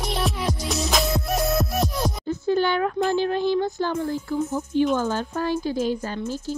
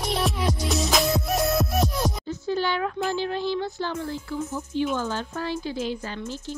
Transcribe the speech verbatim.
Bismillahirrahmanirrahim. Assalamu alaikum. Hope you all are fine. Today I am making